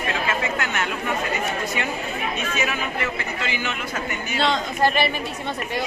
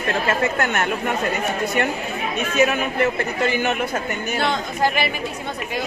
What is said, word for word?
pero que afectan a alumnos de la institución, hicieron un pliego petitorio y no los atendieron. No, o sea, realmente hicimos el pliego